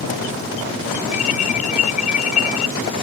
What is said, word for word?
(no speech)